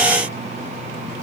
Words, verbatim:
(no speech)